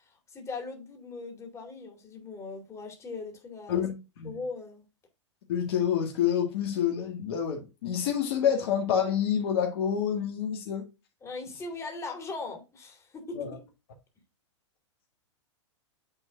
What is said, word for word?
C'était à l'autre bout de, de Paris. On s'est dit, bon, euh, pour acheter euh, des trucs à cinq euros. Euh... Oui, carrément, parce que là, en plus, euh, là, là, ouais. Il sait où se mettre, hein. Paris, Monaco, Nice. Ah, il sait où il y a de l'argent. Voilà.